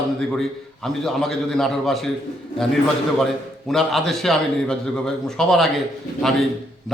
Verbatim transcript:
রাজনীতি করি। আমি আমাকে যদি নাটোরবাসী নির্বাচিত করে ওনার আদেশে আমি নির্বাচিত করবো এবং সবার আগে আমি